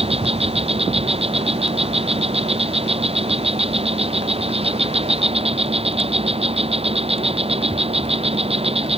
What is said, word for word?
(no speech)